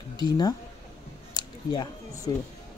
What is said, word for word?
dinner. Yeah, so